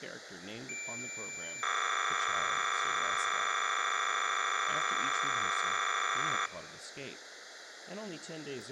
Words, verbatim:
character named upon the program, the child, Sir Lancelot. After each rehearsal, he had plotted escape, and only ten days